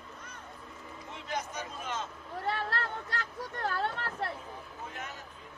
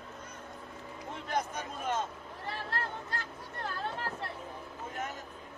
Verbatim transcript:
তুই ব্যস্ত মনে হয় ওরে আল্লাহ আমার কাকু তো ভালো মাছ আছে